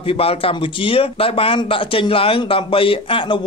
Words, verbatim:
พิบาลกัมพูชีได้บ้านได้เจนล้างดำไปอนุ